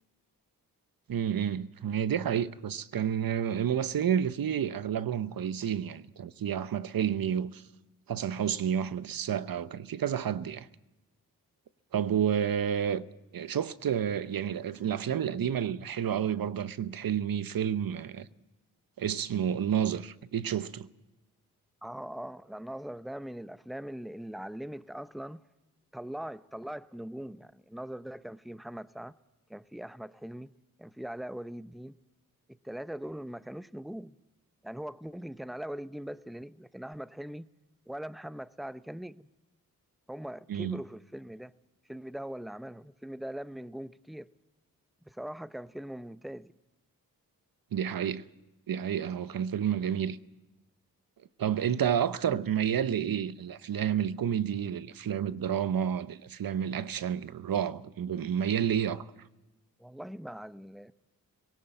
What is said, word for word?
امم هي دي حقيقة، بس كان الممثلين اللي فيه أغلبهم كويسين يعني. كان في أحمد حلمي وحسن حسني وأحمد السقا، وكان في كذا حد يعني. طب وشفت يعني الأفلام القديمة الحلوة أوي برضه أحمد حلمي، فيلم اسمه الناظر، أكيد شفته. اه اه، ده الناظر ده من الافلام اللي, اللي علمت اصلا. طلعت طلعت نجوم يعني. الناظر ده كان فيه محمد سعد، كان فيه احمد حلمي، كان فيه علاء ولي الدين. الثلاثه دول ما كانوش نجوم يعني. هو ممكن كان علاء ولي الدين بس اللي نجم، لكن احمد حلمي ولا محمد سعد كان نجم. هما كبروا في الفيلم ده. الفيلم ده هو اللي عملهم. الفيلم ده لم نجوم كتير. بصراحه كان فيلم ممتاز. دي حقيقة، دي حقيقة، هو كان فيلم جميل. طب انت اكتر ميال لايه؟ للافلام الكوميدي، للافلام الدراما، للافلام الاكشن، الرعب؟ ميال لايه اكتر؟ والله مع